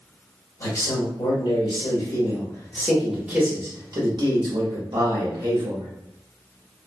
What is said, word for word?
like some ordinary silly female sinking to kisses, to the deeds one could buy and pay for.